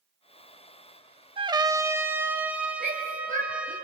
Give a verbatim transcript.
(no speech)